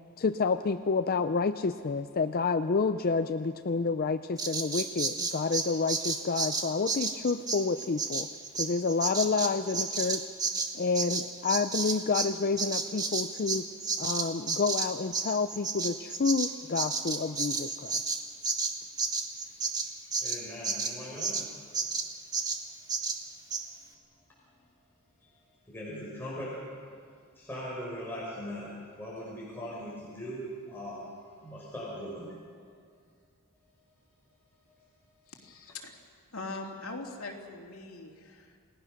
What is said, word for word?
to tell people about righteousness, that God will judge in between the righteous and the wicked. God is a righteous God. So I would be truthful with people, because there's a lot of lies in the church. And I believe God is raising up people to um, go out and tell people the true gospel of Jesus Christ. Amen. Anyone else? Again, it's a trumpet sound over your life tonight. What would He be calling you to do uh, or stop doing? Um, I would say for me,